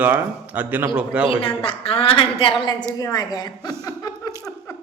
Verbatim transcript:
అది తిన్నప్పుడు ఒకటే